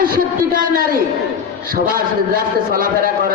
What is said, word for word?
সত্যিকার নারী সবার সাথে রাস্তায় চলাফেরা করে।